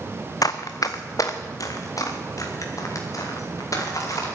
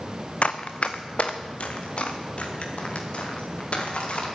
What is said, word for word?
(no speech)